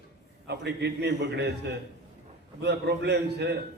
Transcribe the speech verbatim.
આપણી કિડની બગડે છે, બધા પ્રોબ્લેમ છે.